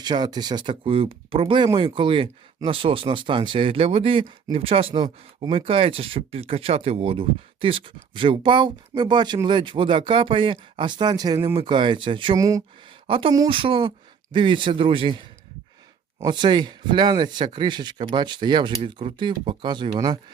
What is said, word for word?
Вчатися з такою проблемою, коли насосна станція для води невчасно вмикається, щоб підкачати воду. Тиск вже впав, ми бачимо, ледь вода капає, а станція не вмикається. Чому? А тому що, дивіться, друзі, оцей флянець, ця кришечка, бачите, я вже відкрутив, показую, вона